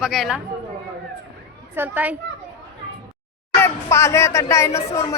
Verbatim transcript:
बघायला. चलताय आलोय आता डायनोसॉर